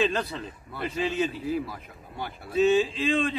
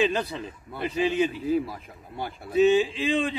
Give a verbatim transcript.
नस्ल है आस्ट्रेलिया दी माशाअल्लाह माशाअल्लाह ते इहो